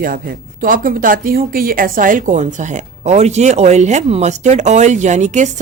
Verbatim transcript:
याब है। तो आपको बताती हूँ कि ये एसाइल कौन सा है, और ये ऑयल है मस्टर्ड ऑयल यानी कि